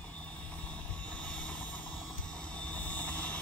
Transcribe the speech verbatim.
(no speech)